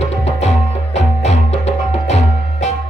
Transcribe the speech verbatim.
(no speech)